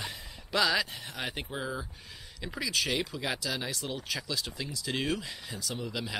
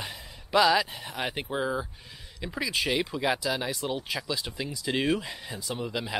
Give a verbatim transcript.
but I think we're in pretty good shape. We got a nice little checklist of things to do, and some of them have